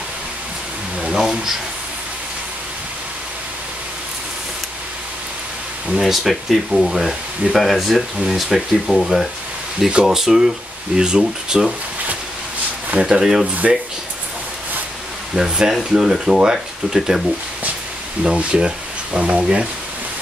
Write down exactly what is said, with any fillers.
On allonge. On a inspecté pour euh, les parasites, on a inspecté pour euh, les cassures, les os, tout ça. L'intérieur du bec, le ventre, là, le cloaque, tout était beau. Donc, euh, je prends mon gant.